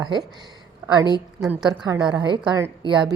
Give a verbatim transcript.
आहे आणि नंतर खाणार आहे, कारण या